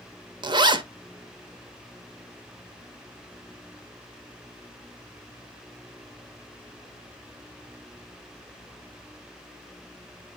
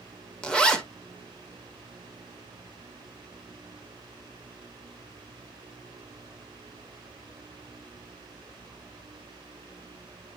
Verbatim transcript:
(no speech)